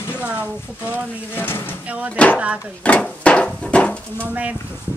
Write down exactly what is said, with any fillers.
o cupom é o destaque, o momento.